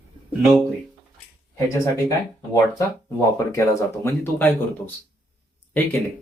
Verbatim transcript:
नोकरी ह्याच्यासाठी काय व्हॉटचा वापर केला जातो. म्हणजे तू काय करतोस, हे की नाही.